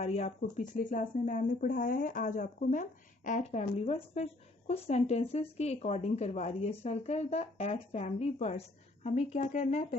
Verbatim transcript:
ये आपको पिछले क्लास में मैम ने पढ़ाया है। आज आपको मैम एट फैमिली वर्ड्स पर कुछ सेंटेंसेस के अकॉर्डिंग करवा रही है। Circle the eight family words. हमें क्या करना है,